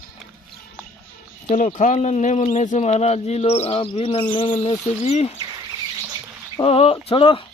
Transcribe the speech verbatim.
चलो खा नन्हे मुन्ने से महाराज जी लोग, आप भी नन्हे मुन्ने से जी। ओहो छोड़ो।